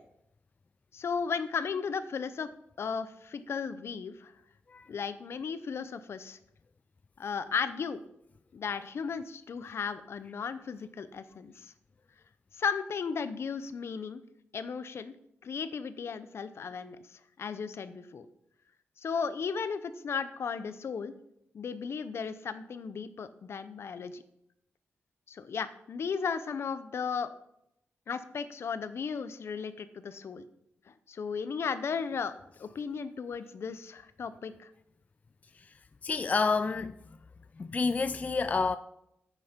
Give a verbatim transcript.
So, when coming to the philosophical view, like many philosophers uh, argue that humans do have a non physical essence, something that gives meaning, emotion, creativity, and self awareness, as you said before. So, even if it's not called a soul, they believe there is something deeper than biology. So, yeah, these are some of the aspects or the views related to the soul. So, any other uh, opinion towards this topic? See, um, previously, uh,